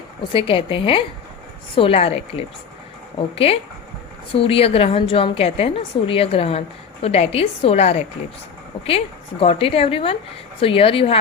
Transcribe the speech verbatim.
उसे कहते हैं सोलर एक्लिप्स। ओके, सूर्य ग्रहण जो हम कहते हैं ना, सूर्य ग्रहण, तो that is solar eclipse. Okay, got it everyone? So here you have